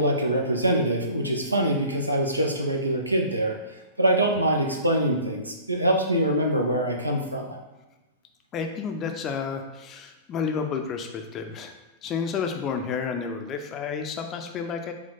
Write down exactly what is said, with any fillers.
like a representative, which is funny because I was just a regular kid there, but I don't mind explaining things. It helps me remember where I come from. I think that's a valuable perspective. Since I was born here and never left, I sometimes feel like it.